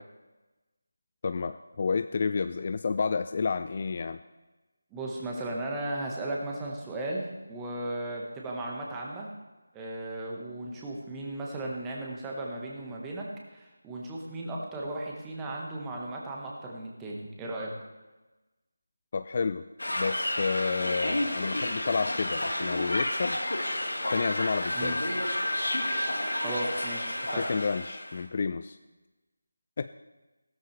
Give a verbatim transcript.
طب ما هو ايه التريفيا بز... يعني نسأل بعض أسئلة عن ايه يعني؟ بص مثلا انا هسألك مثلا سؤال وبتبقى معلومات عامة. آه، ونشوف مين مثلا، نعمل مسابقة ما بيني وما بينك، ونشوف مين اكتر واحد فينا عنده معلومات عامة اكتر من التاني. ايه رأيك؟ طب حلو، بس آه انا ما بحبش ألعب كده عشان اللي يكسب تاني يعزمه على بيتزاي. مم. خلاص ماشي اتفقنا. تشيكن رانش من بريموس.